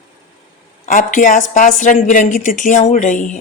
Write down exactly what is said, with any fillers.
आपके आसपास रंग बिरंगी तितलियां उड़ रही हैं।